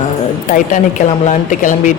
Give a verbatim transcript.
Titanic கிளம்பலான்ட்டு கிளம்பி